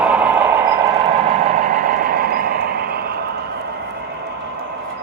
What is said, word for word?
(no speech)